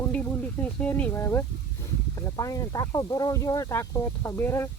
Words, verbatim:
ઊંડી બુંડી કંઈ છે નહીં બરાબર. એટલે પાણીનો ટાંકો ભરવો જોઈએ, ટાંકો અથવા બેરલ.